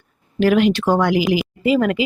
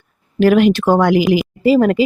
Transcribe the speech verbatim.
నిర్వహించుకోవాలి. అయితే మనకి